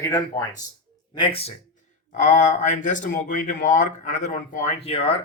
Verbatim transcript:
hidden points. Next, uh, I am just going to mark another one point here.